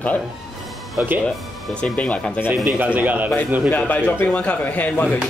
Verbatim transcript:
Card. Okay. So, the same thing like Kansengan. Same thing Kansengan. By, by, by dropping one card from your hand, one will you